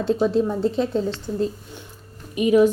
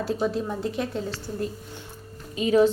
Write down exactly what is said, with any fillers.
అతి కొద్ది మందికే తెలుస్తుంది. ఈరోజు